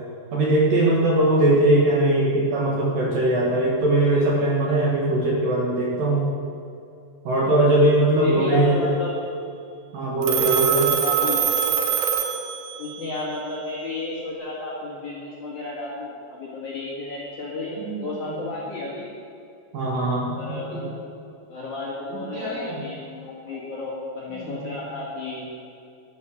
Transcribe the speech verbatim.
अभी देखते हैं, मतलब वो देते हैं क्या नहीं, कितना मतलब खर्चा ही आता है। एक तो मैंने वैसा प्लान बनाया, अभी फ्यूचर के बारे में देखता हूँ। और तो और जब ये मतलब नहीं भी यार मैं, मतलब, हाँ बोलो क्या बोल रहे हो। हाँ बोलो। कुछ नहीं यार, मतलब मैं भी यही सोच रहा था कुछ बिजनेस वगैरह डालूं। अभी तो मेरी इंजीनियरिंग चल रही है, दो साल तो बाकी है अभी। हाँ हाँ हाँ। पर अभी घर वाले तो बोल रहे थे अभी नौकरी करो, पर मैं सोच रहा था कि